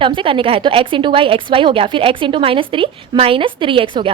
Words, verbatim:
Term से करने का है, तो x into Y x Y हो गया, फिर x into minus three minus three x हो गया।